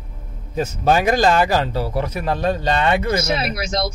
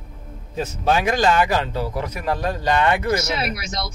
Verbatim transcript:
Yes ഭയങ്കര ലാഗാണ് കേട്ടോ, കുറച്ച് നല്ല ലാഗ് വരുന്നുണ്ട്.